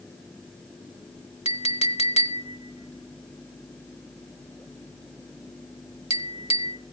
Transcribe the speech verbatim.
(no speech)